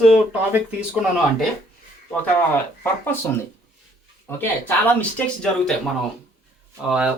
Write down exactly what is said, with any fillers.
Topic తీసుకున్నాను అంటే ఒక పర్పస్ ఉంది. ఓకే, చాలా మిస్టేక్స్ జరుగుతాయి. మనం